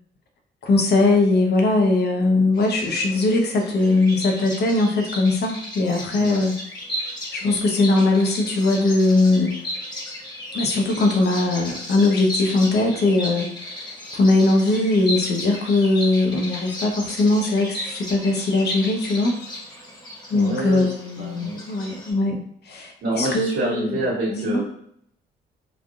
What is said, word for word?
conseils et voilà et heu, ouais, je je suis désolée que ça te ça t'atteigne, en fait, comme ça. Mais après, heu, je pense que c'est normal aussi, tu vois, de bah, surtout quand on a un objectif en tête et heu, qu'on a une envie et se dire qu'on n'y arrive pas forcément, c'est vrai que c'est pas facile à gérer, tu vois? Donc Ouais, ouais, heu, c'est ça. ouais, ouais. Alors Est-ce moi, j'y suis que arrivé avec, dis-moi? heu